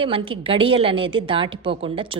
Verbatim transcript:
మనకి గడియలు అనేది దాటిపోకుండా